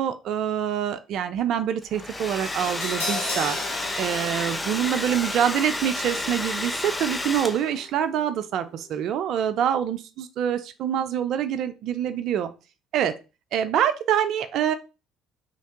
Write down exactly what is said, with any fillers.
O, ııı, yani, hemen böyle tehdit olarak algıladıysa, eee, bununla böyle mücadele etme içerisine girdiyse tabii ki ne oluyor? İşler daha da sarpa sarıyor. Eee, daha olumsuz, ııı, çıkılmaz yollara giril girilebiliyor. Evet, eee, belki de, hani, eee